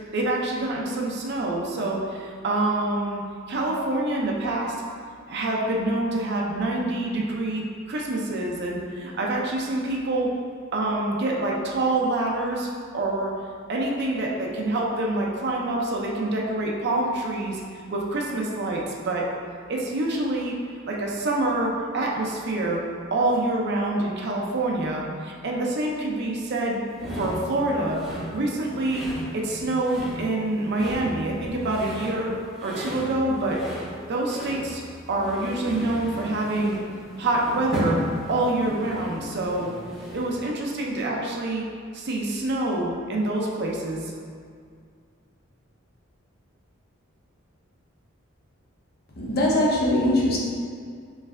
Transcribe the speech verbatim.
they've actually gotten some snow. So um, California in the past have been known to have ninety degree Christmases, and I've actually seen people um, get like tall ladders or anything that, that can help them like climb up so they can decorate palm trees with Christmas lights. But it's usually like a summer atmosphere all year round in California, and the same can be said for Florida. Recently it snowed in Miami, I think about a year or two ago, but those states are usually known for having hot weather all year round, so it was interesting to actually see snow in those places. That's actually interesting.